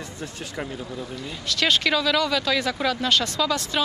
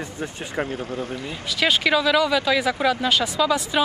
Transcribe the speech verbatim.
Ze ścieżkami rowerowymi? Ścieżki rowerowe to jest akurat nasza słaba strona.